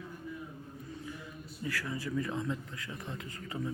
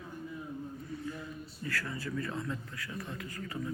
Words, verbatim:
Nişancı Mir Ahmet Paşa, Fatih Sultan Mehmet